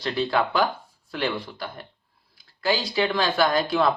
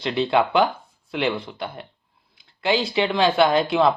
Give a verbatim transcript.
Study का आपका syllabus होता है। कई स्टेट में ऐसा है कि वहाँ